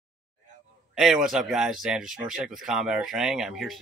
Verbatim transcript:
Hey, what's up, guys? It's Andrew Smirsick with Combat Training. I'm here today.